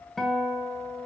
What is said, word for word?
(no speech)